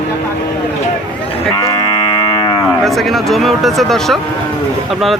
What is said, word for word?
বেচা কিনা জমে উঠেছে দর্শক, আপনারা